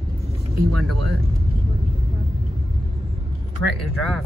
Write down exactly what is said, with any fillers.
He wanted to what? He wanted to practice drive.